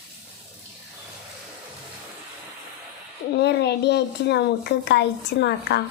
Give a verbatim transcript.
ഇനി റെഡി ആയിട്ട് നമുക്ക് കഴിച്ച് നോക്കാം.